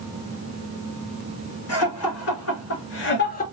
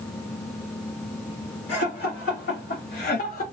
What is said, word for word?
(no speech)